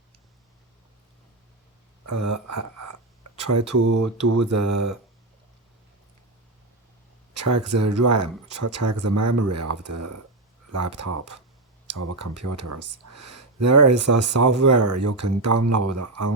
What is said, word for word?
uh, I try to do the check the RAM, check the memory of the laptop, of computers. There is a software you can download on